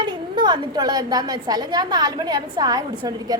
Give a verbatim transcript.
ഞാൻ ഇന്ന് വന്നിട്ടുള്ളത് എന്താണെന്ന് വെച്ചാൽ ഞാൻ നാല് മണിയാകുമ്പോൾ ചായ കുടിച്ചുകൊണ്ടിരിക്കുക.